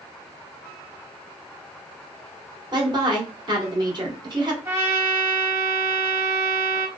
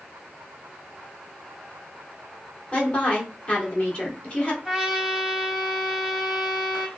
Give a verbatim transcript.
"By the by," added the Major, "if you have